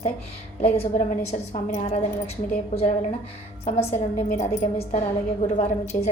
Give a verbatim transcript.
అలాగే సుబ్రహ్మణ్యేశ్వర స్వామిని ఆరాధన, లక్ష్మీదేవి పూజల వలన సమస్య నుండి మీరు అధిగమిస్తారు. అలాగే గురువారం చేసే